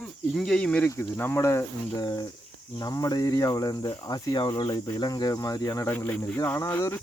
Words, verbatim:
இங்கேயும் இருக்குது. நம்மட இந்த நம்மட ஏரியாவில் இந்த ஆசியாவில் உள்ள இப்போ இலங்கை மாதிரியான இடங்களையும் இருக்குது. ஆனால் அது ஒரு